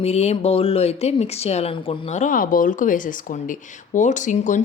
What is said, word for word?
మీరు ఏ బౌల్లో అయితే మిక్స్ చేయాలనుకుంటున్నారో ఆ బౌల్కు వేసేసుకోండి. ఓట్స్ ఇంకొంచెం